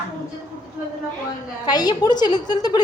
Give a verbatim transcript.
கையை பிடிச்சி இழுத்து இழுத்து